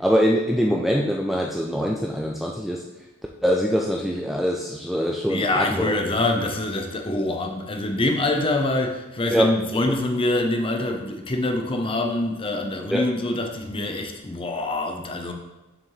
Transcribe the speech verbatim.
Aber in, in dem Moment, wenn man halt so neunzehn, einundzwanzig ist, da sieht das natürlich alles schon... Ja, ich wollte sagen, das, das, oh, also in dem Alter, weil ich weiß, ja. wenn Freunde von mir in dem Alter Kinder bekommen haben, äh, an der Uni ja. und so, dachte ich mir echt, boah, und also